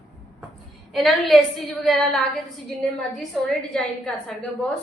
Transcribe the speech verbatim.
ਇਹਨਾਂ ਨੂੰ ਲੇਸਿਜ ਵਗੈਰਾ ਲਾ ਕੇ ਤੁਸੀਂ ਜਿੰਨੇ ਮਰਜ਼ੀ ਸੋਹਣੇ ਡਿਜ਼ਾਈਨ ਕਰ ਸਕਦੇ ਹੋ। ਬਹੁਤ